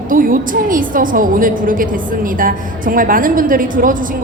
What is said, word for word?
또 요청이 있어서 오늘 부르게 됐습니다. 정말 많은 분들이 들어주신